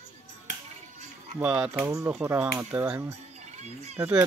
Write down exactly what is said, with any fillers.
Ba, tahun lo kurang atau apa? Itu